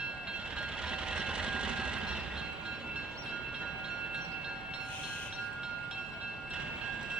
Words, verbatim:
(no speech)